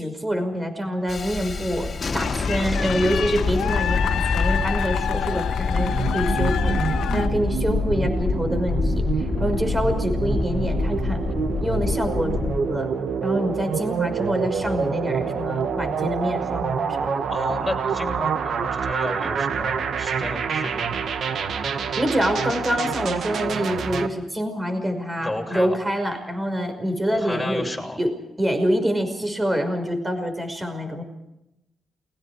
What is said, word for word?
指腹，然后给它这样在面部打圈，呃，尤其是鼻涕那里打圈，因为它那个说这个很容易可以修复，那给你修复一下鼻头的问题，然后你就稍微止涂一点点，看看用的效果如何，然后你在精华之后再上你那点什么晚间的面霜什么。啊，那精华之前要有什么时间的区别？你只要刚刚像我说的那一步，就是精华你给它揉开了，然后呢，你觉得脸有有也有一点点吸收了，然后你就到时候再上那个